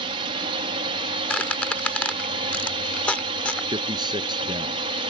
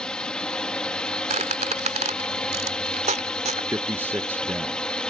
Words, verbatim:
fifty-six down.